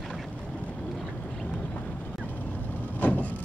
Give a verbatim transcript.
(no speech)